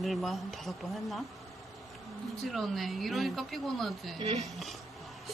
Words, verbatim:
오늘만 한 다섯 번 했나? 부지런해. 이러니까 응. 피곤하지. 응.